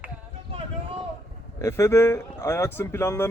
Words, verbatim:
Efe de Ajax'ın planlarını